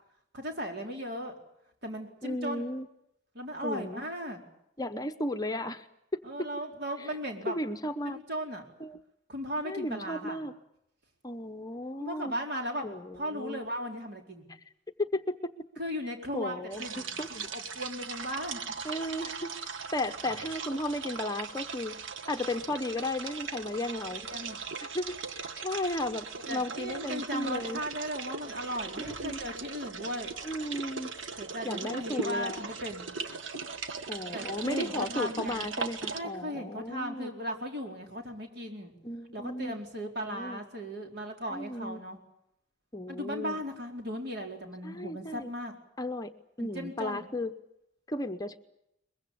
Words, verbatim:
เขาจะใส่อะไรไม่เยอะแต่มันอืเจ้มจนมแล้วมันอโอ้ร่อยมากอยากได้สูตรเลยอะ เออแล้วแล้วมันเหม็น แบบคือบิ่มชอบเจ้มมากจนอ่ะอืมคุณพ่อไม่กินใช่บิ่มปลาร้าค่ะชอบมากอ๋อคุณพ่อกลับบ้านมาแล้วแบบโอ้พ่อรู้เลยว่าวันนี้ทำอะไรกินคืออยู่ในครัโวแต่กลิ่นหกลิ่นอบอวนไปทั้งบ้านเออแต่แต่ถ้าคุณพ่อไม่กินปลาร้าก็คืออาจจะเป็นข้อดีก็ได้ไม่มีใครมาแย่งเรายังใช่ค่ะแบบแต่เรากินที่ได้เต็มยังจำรสที่เลยชาติได้เลยว่ามันอร่อยไม่เคยเจอที่อื่นด้วยอืมเสียใจอยากได้ถึงทุกวันนี้ว่าสูตรเลยอะ ทำไม่เป็น อ๋อไม่ได้แต่เคยเห็นขอสูตรเขาเขาทำไงมาใช่ไหมคะไม่อ๋อเคยเห็นเขาทำคือเวลาเขาอยู่ไงเขาก็ทำให้กินอืแล้วก็เตรียมมซื้อปลาร้าซื้อมะละกออืให้เขาเนาะมโอ้มันดูบ้านๆนะคะมันดูไม่มีอะไรเลยแต่มันใช่โหมันใช่แซ่บมากอร่อยอืมันมปลาเจ้มจนร้าคือคือบิ่มจะ